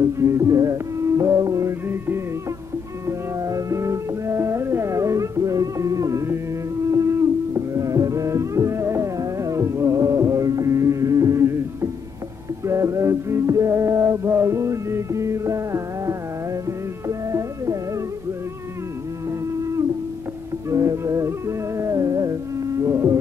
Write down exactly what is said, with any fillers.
(no speech)